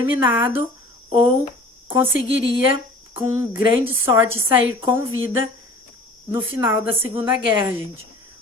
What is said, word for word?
terminado ou conseguiria, com grande sorte, sair com vida no final da Segunda Guerra, gente.